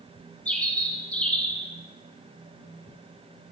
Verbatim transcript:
(no speech)